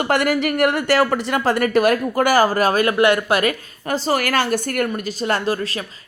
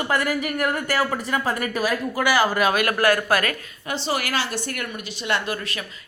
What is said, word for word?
பதினஞ்சுங்கிறது தேவைப்பட்டுச்சுன்னா பதினெட்டு வரைக்கும் கூட அவர் அவைலபிளாக இருப்பார். ஸோ ஏன்னா அங்கே சீரியல் முடிஞ்சிச்சுல அந்த ஒரு விஷயம்.